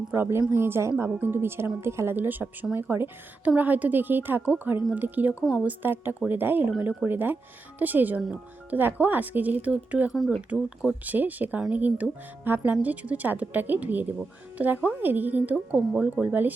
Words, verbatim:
Problem হয়ে যায়। বাবু কিন্তু বিছানার মধ্যে খেলাধুলা সবসময় করে, তোমরা হয়তো দেখেই থাকো ঘরের মধ্যে কীরকম অবস্থা একটা করে দেয়, এলোমেলো করে দেয়। তো সেই জন্য তো দেখো আজকে যেহেতু একটু এখন রোদ্দুর করছে, সে কারণে কিন্তু ভাবলাম যে শুধু চাদরটাকেই ধুয়ে দেবো। তো দেখো এদিকে কিন্তু কম্বল কোলবালিশ